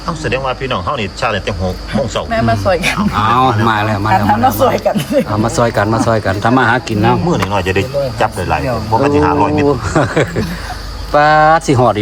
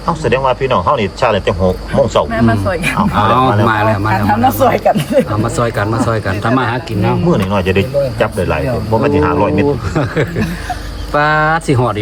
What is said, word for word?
เอาแสดงว่าพี่น้องเฮานี่ชาเลยแต่หกโมงเช้าแม่มาซอยกันเอามาแล้วมาแล้วมาซอยกันเอามาซอยกันมาซอยกันทำมาหากินนะมื้อน้อยๆจะได้จับได้หลายบ่แม่นสิห้าร้อยเม็ดปลาสิฮอด